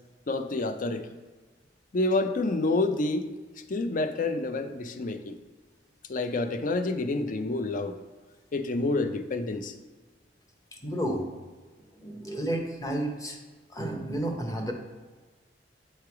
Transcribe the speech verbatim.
not the authority. They want to know the still matter in our decision making. Like uh, technology didn't remove love, it removed a dependency. Bro, late nights are, you know, another